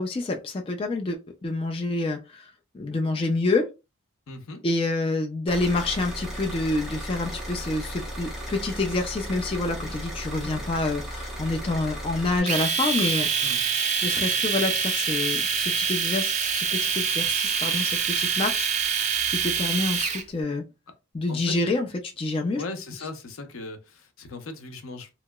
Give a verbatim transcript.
Aussi ça p ça peut être pas mal de de manger, heu, de manger mieux Mmh mh. et heu, d'aller marcher un petit peu, de de faire un petit peu ce ce p petit exercice, même si voilà, comme tu as dit, tu reviens pas, heu, en étant, heu, en nage à la fin, mais heu, Mmh. ne serait-ce que voilà, de faire ce ce petit exerc ce petit exercice, pardon, cette petite marche qui te permet ensuite, heu, Ah, de en fait digérer, en fait, tu digères mieux, je ouais, c'est pense. ça, c'est ça que c'est qu'en fait, vu que je mange